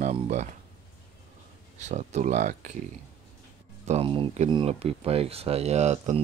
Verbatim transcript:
nambah satu lagi, atau mungkin lebih baik saya tentu